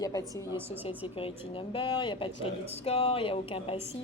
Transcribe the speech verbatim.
Il n'y a pas de social security number, il n'y a pas de credit score, il n'y a aucun passif.